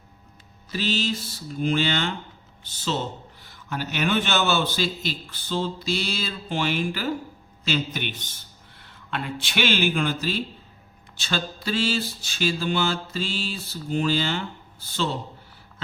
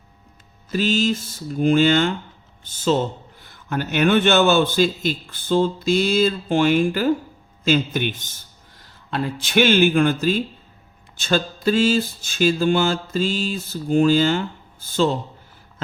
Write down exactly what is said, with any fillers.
ત્રીસ ગુણ્યા સો અને એનો જવાબ આવશે એકસો તેર પોઈન્ટ તેત્રીસ અને છેલ્લી ગણતરી છત્રીસ છેદમાં ત્રીસ ગુણ્યા સો